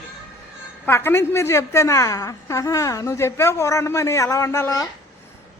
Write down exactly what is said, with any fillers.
పక్క నుంచి మీరు చెప్తేనా? నువ్వు చెప్పావు కూర వండమని, ఎలా వండాలో